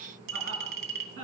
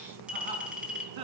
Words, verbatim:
(no speech)